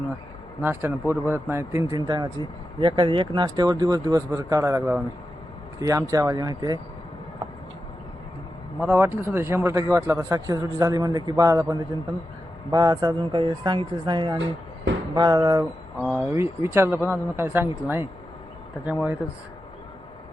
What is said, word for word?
नाश्त्यानं पोट भरत नाही, तीन तीन टायमाची एका एक नाश्त्यावर दिवस दिवसभर काढायला लागला आम्ही. ती आमची आवाजी माहिती आहे. मला वाटलंच होतं, शंभर टक्के वाटलं आता साक्षी सुट्टी झाली म्हणलं की बाळाला पण देते, पण बाळाचं अजून काही सांगितलंच नाही आणि बाळाला वि विचारलं पण अजून काही सांगितलं नाही. त्याच्यामुळे इथंच